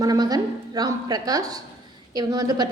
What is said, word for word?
மணமகன் ராம் பிரகாஷ். இவங்க வந்து